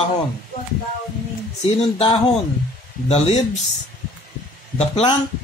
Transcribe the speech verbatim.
Dahon. Sinong dahon? The leaves? The plant?